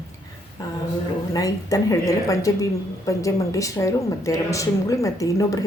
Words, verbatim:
ಅವರು ನಾನು ತಾನು ಹೇಳಿದೆ ಪಂಚ ಭೀಮ್ ಪಂಚ ಮಂಗೇಶರಾಯರು ಮತ್ತು ರಮಶ್ರೀ ಮುಗುಳಿ ಮತ್ತು ಇನ್ನೊಬ್ಬರು